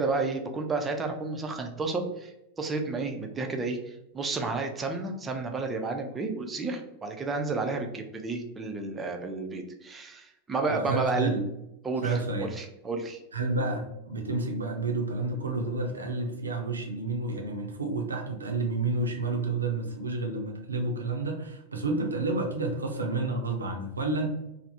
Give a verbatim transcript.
بقى إيه، باكون بقى ساعتها أنا أكون مسخّن الطاسة، الطاسة ديّة م إيه، مدّيها كده إيه، نُص معلقة سمنة، سمنة بلدي يا معلم وإيه، وتسيح، وبعد كده أنزل عليها بالج بالإيه، بال بال بالبيض. ما ب طب ما هل باقل هل قُل، اسالك قُل لي، سؤال، قُل لي. هل بقى بتمسك بقى البيض والكلام ده كله وتفضل تقلب فيه على الوش اليمين و- يعني من فوق وتحت، وتقلب يمين وشمال وتفضل ما تسيبوش غير لما تقلبه الكلام ده؟ بس وانت بتقلبه اكيد هتكسر منك غصب عنك، ولا